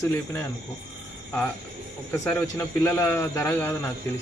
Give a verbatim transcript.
లేపినాయి అనుకో, ఒక్కసారి వచ్చిన పిల్లల ధర కాదు నాకు తెలిసి.